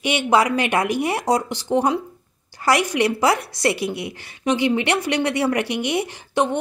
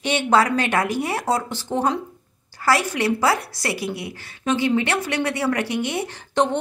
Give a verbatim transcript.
एक बार में डाली हैं और उसको हम हाई फ्लेम पर सेकेंगे, क्योंकि मीडियम फ्लेम यदि हम रखेंगे तो वो